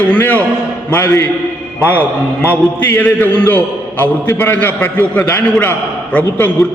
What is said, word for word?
ఉన్నాయో మాది మా మా వృత్తి ఏదైతే ఉందో ఆ వృత్తిపరంగా ప్రతి ఒక్క దాన్ని కూడా ప్రభుత్వం గుర్తి